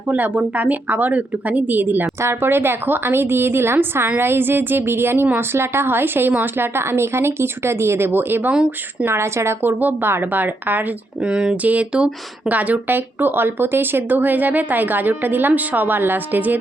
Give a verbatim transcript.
লবণটা আমি আবারও একটুখানি দিয়ে দিলাম। তারপরে দেখো আমি দিয়ে দিলাম সানরাইজের যে বিরিয়ানি মশলাটা হয় সেই মশলাটা আমি এখানে কিছুটা দিয়ে দেব এবং নাড়াচাড়া করব বারবার। আর যেহেতু গাজরটা একটু অল্পতেই সেদ্ধ হয়ে যাবে তাই গাজরটা দিলাম সবার লাস্টে। যেহেতু